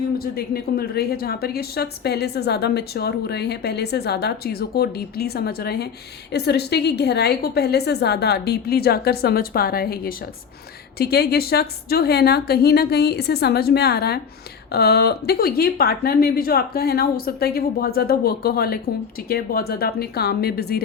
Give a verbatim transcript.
मुझे देखने को मिल रही है, जहाँ पर ये शख्स पहले से ज़्यादा मैच्योर हो रहे हैं, पहले से ज़्यादा चीज़ों को डीपली समझ रहे हैं, इस रिश्ते की गहराई को पहले से ज़्यादा डीपली जाकर समझ पा रहा है ये शख्स। ठीक है, ये शख्स जो है ना, कहीं ना कहीं इसे समझ में आ रहा है। आ, देखो, ये पार्टनर में भी जो आपका है ना, हो सकता है कि वो बहुत ज़्यादा वर्कहॉलिक हो, ठीक है, बहुत ज़्यादा अपने काम में बिजी